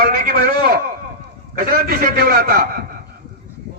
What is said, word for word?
वाल्मिकी बहिणो कशाला T shirt ठेवला आता